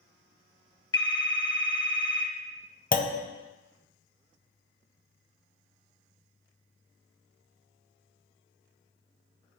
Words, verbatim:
(no speech)